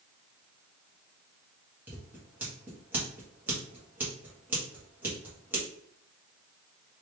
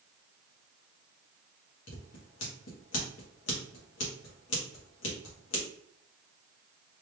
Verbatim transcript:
(no speech)